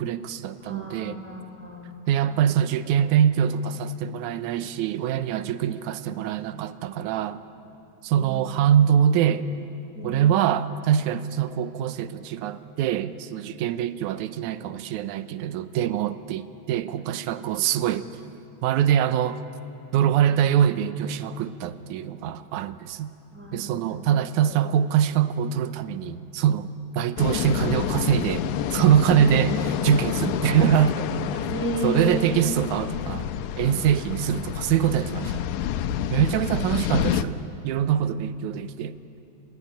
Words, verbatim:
フレックスだったので、あで、やっぱりその受験勉強とかさせてもらえないし、親には塾に行かせてもらえなかったから、その反動で、俺は確かに普通の高校生と違って、その受験勉強はできないかもしれないけれど、でもって言って国家資格をすごい、まるであの、呪われたように勉強しまくったっていうのがあるんです。で、その、ただひたすら国家資格を取るために、その、バイトをして金を稼いで、その金で受験するっていうのが、それでテキスト買うとか、遠征費にするとか、そういうことやってました。めちゃめちゃ楽しかったですよ。いろんなこと勉強できて。